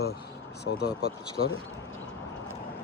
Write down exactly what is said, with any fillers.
Savdo patlıcıları